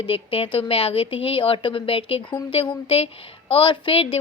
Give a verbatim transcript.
देखते हैं। तो मैं आ गई थी यही ऑटो में बैठ के घूमते घूमते और फिर